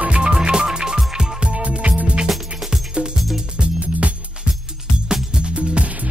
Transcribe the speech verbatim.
(no speech)